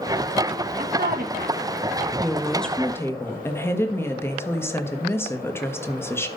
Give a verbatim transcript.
He arose from the table and handed me a daintily scented missive addressed to Missus